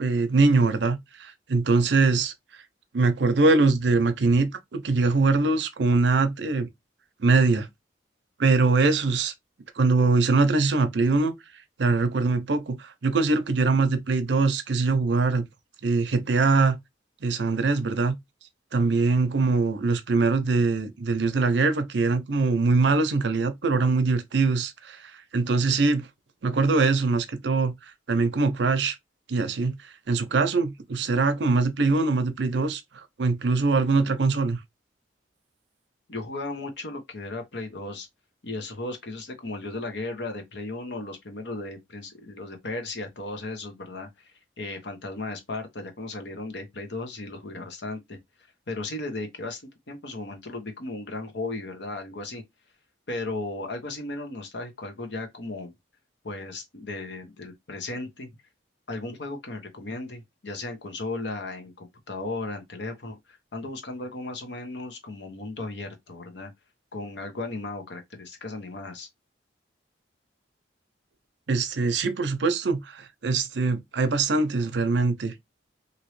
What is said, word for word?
eh, niño, ¿verdad? Entonces, me acuerdo de los de maquinita porque llegué a jugarlos con una edad eh, media, pero esos, cuando hicieron la transición a Play uno, la verdad recuerdo muy poco. Yo considero que yo era más de Play dos, qué sé yo, jugar eh, G T A, eh, San Andrés, ¿verdad? También como los primeros de, del Dios de la Guerra, que eran como muy malos en calidad, pero eran muy divertidos. Entonces sí, me acuerdo de eso, más que todo, también como Crash y así. En su caso, ¿usted era como más de Play uno, más de Play dos o incluso alguna otra consola? Yo jugaba mucho lo que era Play dos y esos juegos que hizo usted como el Dios de la Guerra, de Play uno, los primeros de Prince- los de Persia, todos esos, ¿verdad? Eh, Fantasma de Esparta, ya cuando salieron de Play dos sí los jugué bastante. Pero sí, les dediqué bastante tiempo, en su momento los vi como un gran hobby, ¿verdad? Algo así. Pero algo así menos nostálgico, algo ya como pues de- del presente, algún juego que me recomiende, ya sea en consola, en computadora, en teléfono. Ando buscando algo más o menos como mundo abierto, ¿verdad? Con algo animado, características animadas. Este, sí, por supuesto. Este, hay bastantes realmente.